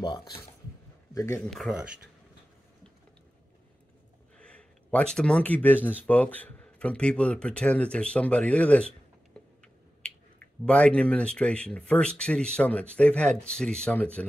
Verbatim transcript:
box. They're getting crushed. Watch the monkey business, folks, from people that pretend that there's somebody. Look at this. Biden administration, first city summits. They've had city summits in